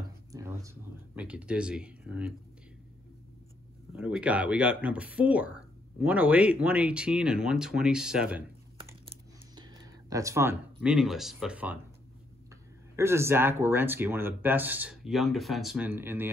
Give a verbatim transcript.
you know, let's make you dizzy, all right? What do we got? We got number four, one oh eight, one eighteen, and one twenty-seven. That's fun. Meaningless, but fun. Here's a Zach Werenski, one of the best young defensemen in the